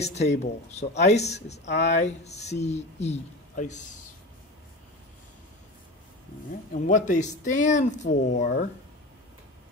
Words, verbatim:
table. So ICE is I C E, ICE. All right. And what they stand for